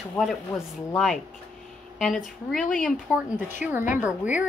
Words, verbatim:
to what it was like. And it's really important that you remember we're